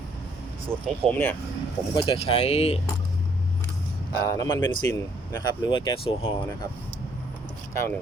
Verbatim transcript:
สูตรของผมเนี่ยผมก็จะใช้น้ำมันเบนซินนะครับหรือว่าแก๊สโซฮอล์นะครับเก้าสิบเอ็ด